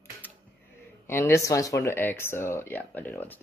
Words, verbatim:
And this one's for the X, so yeah, I don't know what to do.